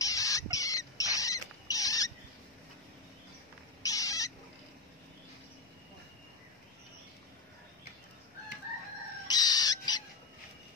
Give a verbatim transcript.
(no speech)